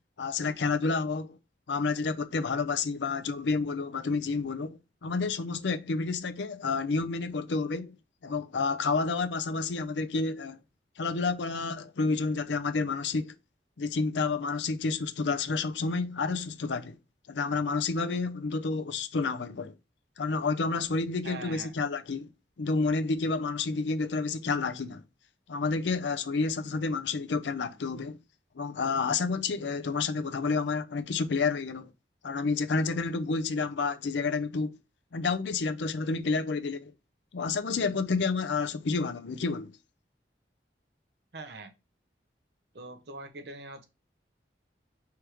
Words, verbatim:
আহ সেটা খেলাধুলা হোক বা আমরা যেটা করতে ভালোবাসি বা যোগব্যায়াম বলো বা তুমি জিম বলো, আমাদের সমস্ত অ্যাক্টিভিটিসটাকে নিয়ম মেনে করতে হবে। এবং আহ, খাওয়া দাওয়ার পাশাপাশি আমাদেরকে আহ, খেলাধুলা করা প্রয়োজন, যাতে আমাদের মানসিক যে চিন্তা বা মানসিক যে সুস্থতা সেটা সবসময় আরো সুস্থ থাকে, যাতে আমরা মানসিক ভাবে অন্তত অসুস্থ না হয়ে পড়ি। কারণ হয়তো আমরা শরীর দিকে একটু বেশি হ্যাঁ। খেয়াল রাখি, কিন্তু মনের দিকে বা মানসিক দিকে কিন্তু এতটা বেশি খেয়াল রাখি না। তো আমাদেরকে আহ, শরীরের সাথে সাথে মানুষের দিকেও খেয়াল রাখতে হবে। এবং আহ, আশা করছি আহ, তোমার সাথে কথা বলে আমার অনেক কিছু ক্লিয়ার হয়ে গেল। কারণ আমি যেখানে যেখানে একটু বলছিলাম বা যে জায়গাটা আমি একটু ডাউটে ছিলাম, তো সেটা তুমি ক্লিয়ার করে দিলে। তো আশা করছি এরপর থেকে আমার আহ, সবকিছু ভালো হবে, কি বলবো? হ্যাঁ, হ্যাঁ। তো তোমাকে এটা নিয়ে